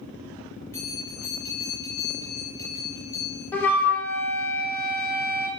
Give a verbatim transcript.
(no speech)